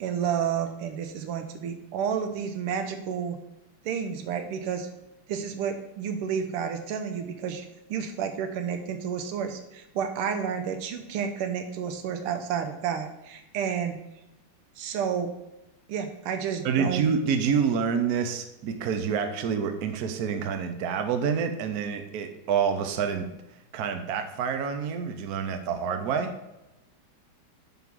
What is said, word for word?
and love, and this is going to be all of these magical things, right? Because this is what you believe God is telling you, because you feel like you're connecting to a source. Well, I learned that you can't connect to a source outside of God. And so, yeah, I just So did you did you learn this because you actually were interested and kind of dabbled in it, and then it, it all of a sudden kind of backfired on you? Did you learn that the hard way?